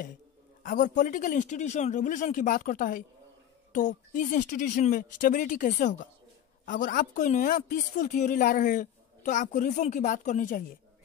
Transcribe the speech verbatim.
है। अगर political institution revolution की बात करता है तो इस इंस्टीट्यूशन में स्टेबिलिटी कैसे होगा? अगर आप कोई नया पीसफुल थ्योरी ला रहे हैं तो आपको रिफॉर्म की बात करनी चाहिए।